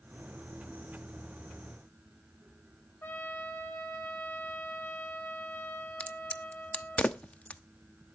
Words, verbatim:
(no speech)